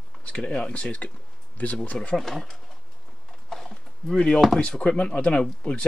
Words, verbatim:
Let's get it out. You can see it's visible to the front now. Really old piece of equipment. I don't know exactly